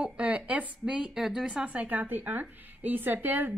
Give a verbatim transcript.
euh, S B deux cent cinquante et un et il s'appelle